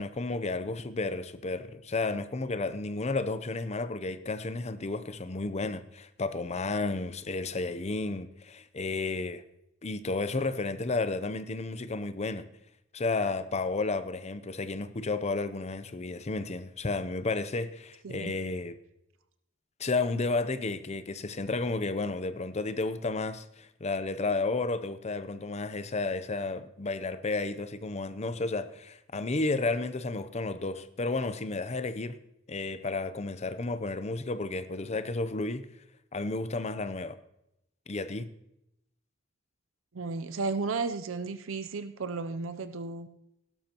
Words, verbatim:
No es como que algo súper, súper, o sea, no es como que la- ninguna de las dos opciones es mala porque hay canciones antiguas que son muy buenas. Papo Man, El Saiyajin, eh, y todos esos referentes, la verdad, también tienen música muy buena. O sea, Paola, por ejemplo, o sea, ¿quién no ha escuchado a Paola alguna vez en su vida? ¿Sí me entiendes? O sea, a mí me parece, Sí. eh, o sea, un debate que, que, que se centra como que, bueno, de pronto a ti te gusta más la letra de oro, te gusta de pronto más esa, esa bailar pegadito así como, no sé, o sea, a mí realmente, o sea, me gustan los dos. Pero bueno, si me das a elegir eh, para comenzar como a poner música, porque después tú sabes que eso fluye, a mí me gusta más la nueva. ¿Y a ti? Muy- o sea, es una decisión difícil por lo mismo que tú.